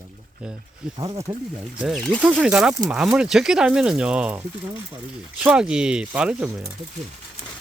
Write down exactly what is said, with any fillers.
예. 이 다루가 들리지 않죠? 예. 육통순이 다 나쁘면 아무래도 적게 달면은요. 적게 달면 빠르지. 수확이 빠르죠, 뭐요. 그렇죠.